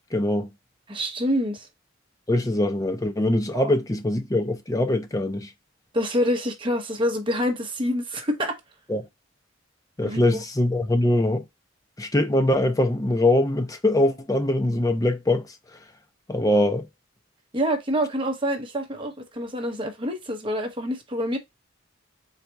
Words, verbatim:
Genau. Ja, stimmt. Solche Sachen halt. Oder wenn du zur Arbeit gehst, man sieht ja auch oft die Arbeit gar nicht. Das wäre richtig krass. Das wäre so behind the scenes. Ja. Ja, vielleicht ist es einfach nur, steht man da einfach im Raum mit auf den anderen in so einer Blackbox. Aber Ja, genau, kann auch sein. Ich dachte mir auch, es kann auch sein, dass es einfach nichts ist, weil er einfach nichts programmiert.